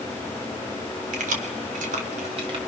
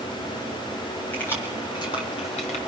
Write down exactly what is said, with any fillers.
(no speech)